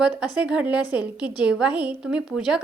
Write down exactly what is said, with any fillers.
असे घडले असेल की जेव्हाही तुम्ही पूजा